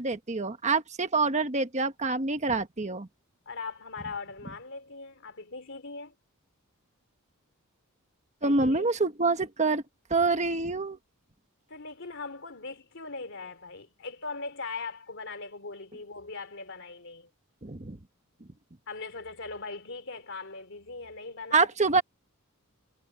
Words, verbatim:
देती हो, आप सिर्फ ऑर्डर देती हो, आप काम नहीं कराती हो। और आप हमारा ऑर्डर मान लेती हैं, आप इतनी सीधी हैं। तो है कि मम्मी नहीं? मैं सुबह से कर तो रही हूँ। तो लेकिन हमको दिख क्यों नहीं रहा है भाई? एक तो हमने चाय आपको बनाने को बोली थी, वो भी आपने बनाई नहीं। हमने सोचा चलो भाई ठीक है, काम में बिजी है, नहीं बना आप रही। सुबह